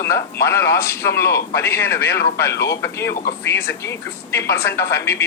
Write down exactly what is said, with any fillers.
మన రాష్ట్రంలో పదిహేను వేల రూపాయల లోపుకి ఒక ఫీజుకి ఫిఫ్టీ పర్సెంట్ ఆఫ్ ఎంబీబీఎస్